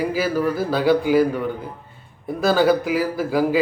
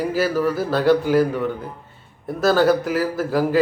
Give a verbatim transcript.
எங்கேருந்து வருது? நகத்திலேருந்து வருது. எந்த நகத்திலேருந்து? கங்கை